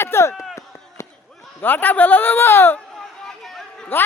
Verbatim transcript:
গাটা ফেলে দেবো।